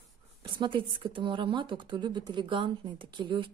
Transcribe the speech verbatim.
Присмотритесь к этому аромату, кто любит элегантные, такие легкие